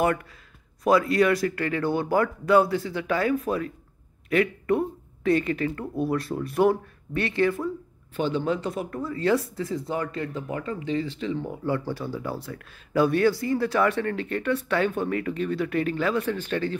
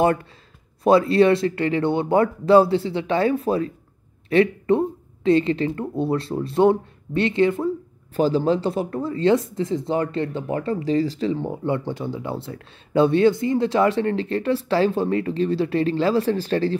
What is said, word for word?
bought. For years it traded overbought. Now this is the time for it to take it into oversold zone. Be careful for the month of October. Yes, this is not yet the bottom. There is still more, lot much on the downside. Now we have seen the charts and indicators. Time for me to give you the trading levels and strategy.